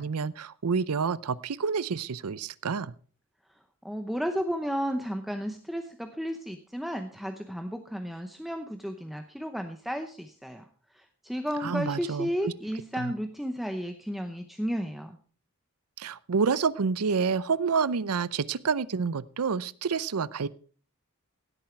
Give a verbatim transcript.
아니면 오히려 더 피곤해질 수도 있을까? 어, 몰아서 보면 잠깐은 스트레스가 풀릴 수 있지만 자주 반복하면 수면 부족이나 피로감이 쌓일 수 있어요. 아 즐거움과 맞아. 그럴 휴식, 수 일상 있겠다. 루틴 사이의 균형이 중요해요. 몰아서 본 뒤에 허무함이나 죄책감이 드는 것도 스트레스와 갈